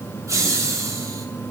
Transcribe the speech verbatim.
(no speech)